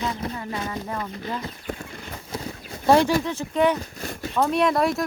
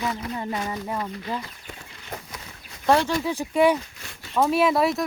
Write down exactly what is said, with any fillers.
나는 안돼. 너희들도 줄게. 어미야 너희들